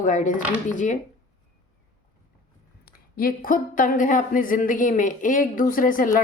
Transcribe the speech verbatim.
Guidance भी दीजिए। ये खुद तंग है अपनी ज़िंदगी में, एक दूसरे से लड़